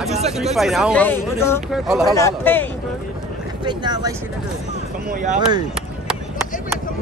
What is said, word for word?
Two seconds. Fight. I don't know. Hold on, hold on. Fit not like shit, nigga. Come on, y'all.